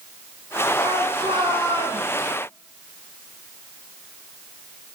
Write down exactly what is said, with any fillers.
(no speech)